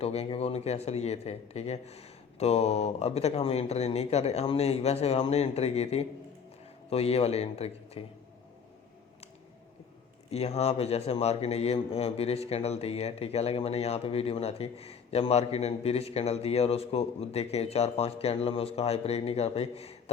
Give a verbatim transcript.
हो गए क्योंकि उनके असर ये थे, ठीक है। तो अभी तक हम एंट्री नहीं कर रहे, हमने वैसे हमने एंट्री की थी तो ये वाली एंट्री की थी यहाँ पे, जैसे मार्केट ने ये बिरिश कैंडल दी है, ठीक है। हालांकि मैंने यहाँ पे वीडियो बना थी जब मार्केट ने बिरिश कैंडल दी है और उसको देखे चार पांच कैंडलों में उसका हाई ब्रेक नहीं कर पाई,